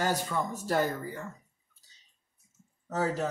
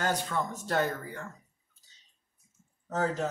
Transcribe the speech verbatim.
As promised, diarrhea. All right, done.